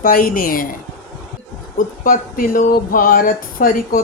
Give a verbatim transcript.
పైనే ఉత్పత్తిలో భారత్ సరికొత్త